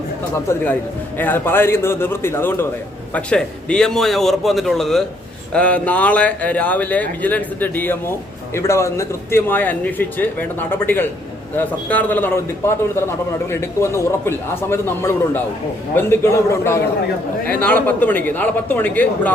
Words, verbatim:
സംസാരിച്ചിട്ട് കാര്യമില്ല, അത് പറയാതിരിക്കുന്ന നിവൃത്തിയില്ല, അതുകൊണ്ട് പറയാം. പക്ഷേ ഡി എം ഒ ഞാൻ ഉറപ്പ് വന്നിട്ടുള്ളത് നാളെ രാവിലെ വിജിലൻസിൻ്റെ ഡി എം ഒ ഇവിടെ വന്ന് കൃത്യമായി അന്വേഷിച്ച് വേണ്ട നടപടികൾ സർക്കാർ തല നടപടി ഡിപ്പാർട്ട്മെന്റ് തല നടപടി നടപടി എടുക്കുമെന്ന് ഉറപ്പില്ല. ആ സമയത്ത് നമ്മളിവിടെ ഉണ്ടാവും, ബന്ധുക്കളും ഇവിടെ ഉണ്ടാകണം. നാളെ പത്ത് മണിക്ക് നാളെ പത്ത് മണിക്ക് ഇവിടെ